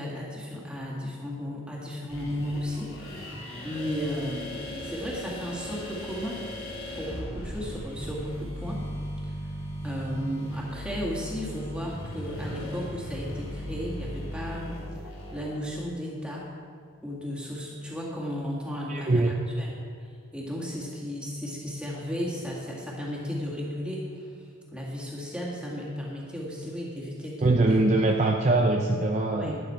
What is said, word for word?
à, à, diffé- à différents, mo- à différents moments aussi. Mais euh, c'est vrai que ça fait un socle commun pour beaucoup de choses, sur, sur beaucoup de points. Euh, après aussi, il faut voir qu'à l'époque où ça a été créé, il n'y avait pas la notion d'État ou de, soci- tu vois, comme on l'entend à, à l'heure Oui, actuelle. Et donc, c'est ce qui, c'est ce qui servait, ça, ça, ça permettait de réguler la vie sociale, ça me permettait aussi, oui, d'éviter oui, de, de, de mettre un cadre, et cetera. ouais,